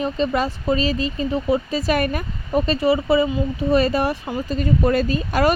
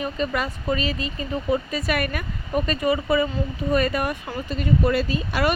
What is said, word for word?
ওকে brush করিয়ে দিই, কিন্তু করতে চায় না। ওকে জোর করে মুখ ধুয়ে দেওয়া সমস্ত কিছু করে দিই। আরও